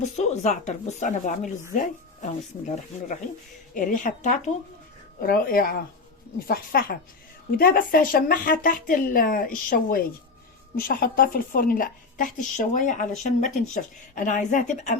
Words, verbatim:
بصوا زعتر. بصوا انا بعمله ازاي اهو. بسم الله الرحمن الرحيم. الريحه بتاعته رائعه مفحفحه، وده بس هشمعها تحت الشوايه، مش هحطها في الفرن لا، تحت الشوايه علشان ما تنشفش. انا عايزاها تبقى